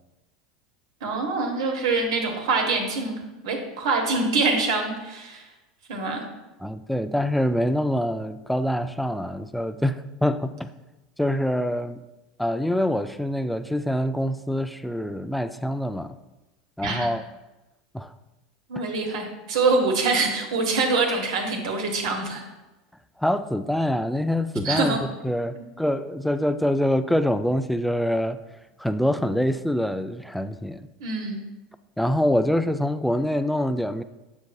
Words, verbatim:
哦，就是那种跨店境，喂，跨境电商是吗？啊，对，但是没那么高大上了，就就就是呃，因为我是那个之前公司是卖枪的嘛，然后那么厉害，所有五千五千多种产品都是枪的。还有子弹呀，那些子弹就是各就就就就各种东西，就是很多很类似的产品。嗯然后我就是从国内弄了点